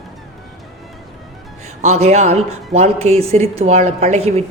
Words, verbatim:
ஆகையால் வாழ்க்கையை சிரித்து வாழ பழகிவிட்டு